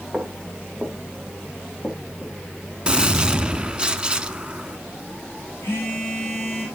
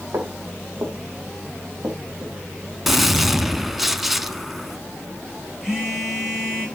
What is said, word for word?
(no speech)